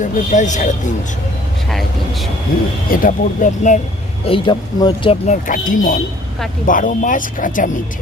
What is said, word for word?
প্রায় সাড়ে তিনশো সাড়ে তিনশো এটা পড়বে আপনার। এইটা হচ্ছে আপনার কাটিমন, বারো মাস কাঁচা মিঠে।